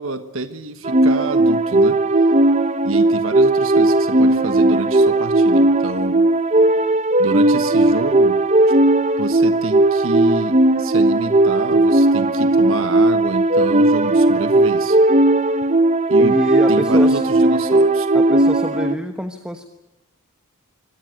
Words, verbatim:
Até ele ficar adulto, né? E aí tem várias outras coisas que você pode fazer durante a sua partida. Então, durante esse jogo, você tem que se alimentar, você tem que tomar água, então é um jogo de sobrevivência. E E a tem pessoa, vários outros dinossauros. a pessoa sobrevive como se fosse